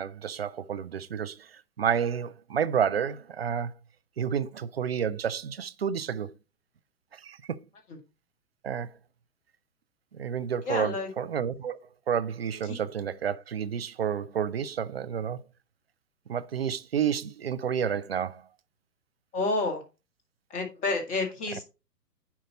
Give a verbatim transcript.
uh, just a couple of days because my my brother uh, he went to Korea just just two days ago. Mm. Uh, he went there Yeah, for like for you know for, for a vacation, he, something like that, three days for four days, something, I don't know. But he's he's in Korea right now. oh, and but and he's